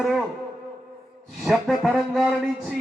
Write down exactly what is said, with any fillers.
శబ్ద తరంగాల నుంచి